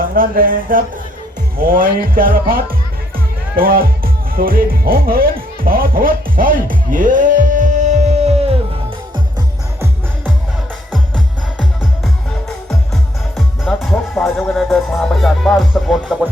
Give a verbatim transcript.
ทางด้านแดงครับมวยจารพัฒน์จังหวัดสุรินทร์หงเหินต่อทวัชชัยเยี่ยมนักชกฝ่ายน้ำเงินเดินทางมาจากบ้านสกลตำบล